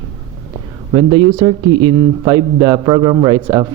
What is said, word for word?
When the user key in five the program writes a